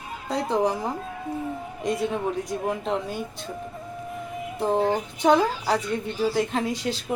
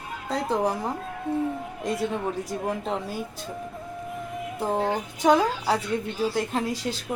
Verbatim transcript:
তাই তো মাম্মা? এই জন্য বলি জীবনটা অনেক ছোট। তো চলো আজকে ভিডিওটা এখানেই শেষ করি।